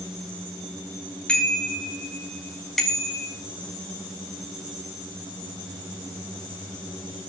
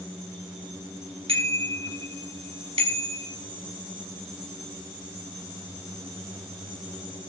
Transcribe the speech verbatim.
(no speech)